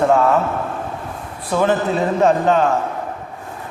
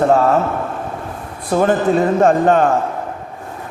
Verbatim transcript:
சுவனத்திலிருந்து அல்லாஹ்